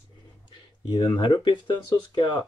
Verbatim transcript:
I den här uppgiften så ska